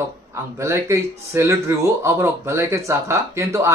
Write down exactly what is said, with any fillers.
ang belai ke salad riu aborok belai ke chakha kintu